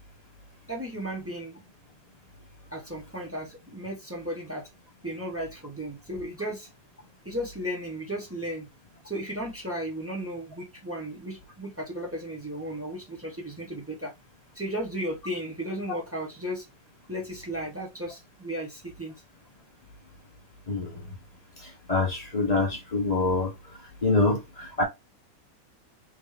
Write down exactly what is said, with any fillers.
Every human being at some point has met somebody that they're not right for them. So it just it's just learning. We just learn. So if you don't try, you will not know which one, which which particular person is your own, or which relationship is going to be better. So you just do your thing. If it doesn't work out, you just let it slide. That's just where I see things. Mm, that's true. That's true. But you know, I,